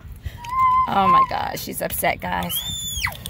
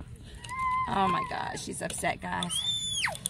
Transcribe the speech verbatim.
Oh my gosh, she's upset, guys.